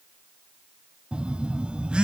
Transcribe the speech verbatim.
(no speech)